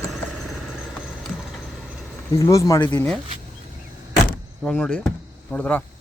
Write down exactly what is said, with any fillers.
ಈಗ ಲೂಸ್ ಮಾಡಿದ್ದೀನಿ. ಇವಾಗ ನೋಡಿ, ನೋಡಿದ್ರಾ?